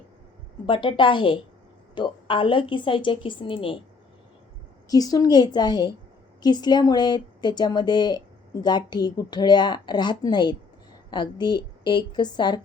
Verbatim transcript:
बटाटा आहे तो आलं किसायच्या किसणीने किसून घ्यायचा आहे. किसल्यामुळे त्याच्यामध्ये गाठी गुठळ्या राहत नाहीत. अगदी एकसारखं